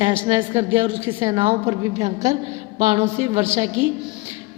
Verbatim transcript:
तहस नहस कर दिया और उसकी सेनाओं पर भी भयंकर बाणों से वर्षा की।